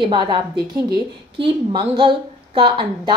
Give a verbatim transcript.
के बाद आप देखेंगे कि मंगल का अंदाज